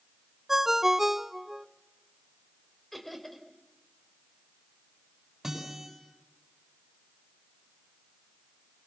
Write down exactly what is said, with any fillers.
(no speech)